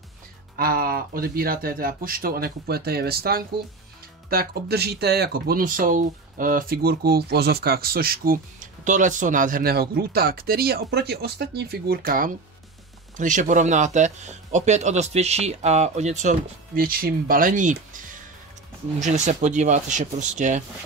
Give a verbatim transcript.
a odebíráte je teda poštou a nekupujete je ve stánku, tak obdržíte jako bonusou e, figurku v ozovkách sošku tohleto nádherného Groota, který je oproti ostatním figurkám, když je porovnáte, opět o dost větší a o něco větším balení. Můžete se podívat, že prostě